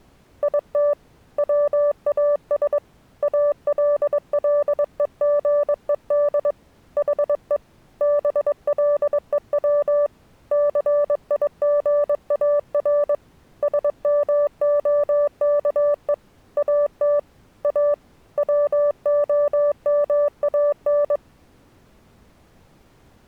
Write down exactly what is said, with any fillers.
(no speech)